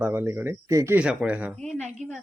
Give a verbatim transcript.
পাগলী কৰি কি কি হিচাপ কৰি আছা? এই নাই কিবা